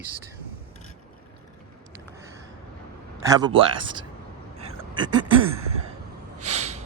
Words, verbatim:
Have a blast.